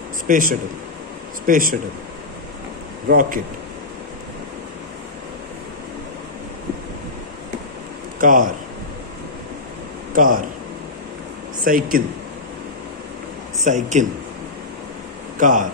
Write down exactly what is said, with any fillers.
Space Shuttle, Space Shuttle, Rocket, Car, Car, Cycle, Cycle, Car.